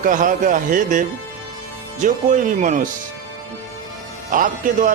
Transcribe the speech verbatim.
कहा कि हे देव, जो कोई भी मनुष्य आपके द्वारा